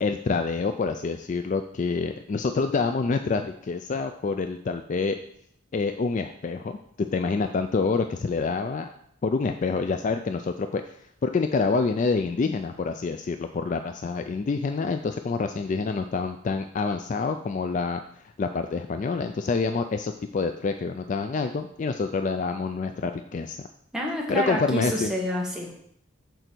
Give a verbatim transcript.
el tradeo, por así decirlo, que nosotros damos nuestra riqueza por el tal vez eh, un espejo. Tú te imaginas tanto oro que se le daba por un espejo. Ya sabes que nosotros, pues, porque Nicaragua viene de indígenas, por así decirlo, por la raza indígena. Entonces, como raza indígena no estaban tan avanzados como la, la parte española. Entonces, habíamos esos tipos de trueques que nos daban algo y nosotros le dábamos nuestra riqueza. Ah, Creo claro, que aquí sucedió así.